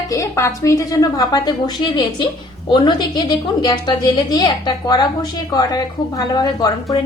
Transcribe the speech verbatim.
পাঁচ মিনিটের জন্য ভাপাতে বসিয়ে দিয়েছি। অন্যদিকে দেখুন গ্যাসটা জেলে দিয়ে একটা কড়া বসিয়ে কড়াটাকে খুব ভালোভাবে গরম করে